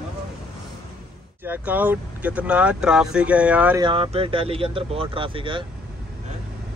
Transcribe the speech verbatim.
Checkout कितना traffic है यार, यहाँ पे दिल्ली के अंदर बहुत ट्रैफिक है।